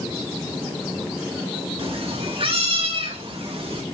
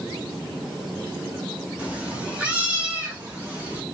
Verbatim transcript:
(no speech)